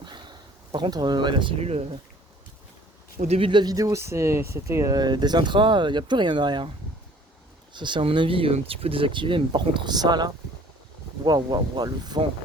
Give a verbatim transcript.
Par contre, euh, ouais, la cellule, euh, au début de la vidéo, c'était euh, des intras, il n'y a plus rien derrière. Ça, c'est à mon avis un petit peu désactivé, mais par contre, ça là, waouh, waouh, waouh, le vent.